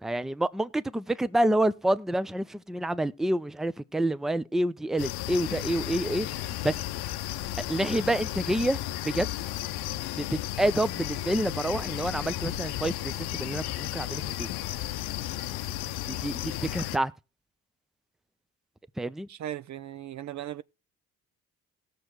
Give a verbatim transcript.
يعني م- ممكن تكون فكره بقى اللي هو الفن بقى، مش عارف شفت مين عمل ايه ومش عارف يتكلم وقال ايه ودي قالت ايه وده ايه وايه ايه، بس الناحيه بقى انتاجيه بجد بتاد اب بالنسبه لي لما اروح اللي هو انا عملت مثلا خمسة ريسيت اللي انا كنت ممكن اعمله في البيت. دي دي الفكره بتاعتي، فاهمني؟ مش عارف يعني، انا انا